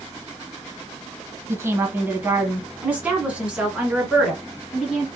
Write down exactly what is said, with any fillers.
He came up into the garden and established himself under a burdock and began